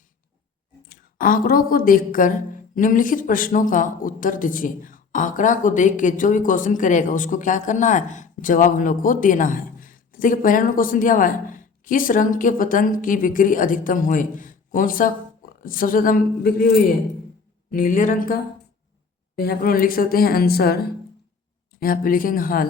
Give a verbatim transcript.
आंकड़ों को देखकर निम्नलिखित प्रश्नों का उत्तर दीजिए। आंकड़ा को देख के जो भी क्वेश्चन करेगा उसको क्या करना है, जवाब हम लोग को देना है। तो देखिए पहले नंबर क्वेश्चन दिया हुआ है, किस रंग के पतंग की बिक्री अधिकतम हुई? कौन सा सबसे ज़्यादा बिक्री हुई है? नीले रंग का। तो यहाँ पर हम लिख सकते हैं आंसर, यहाँ पे लिखेंगे हल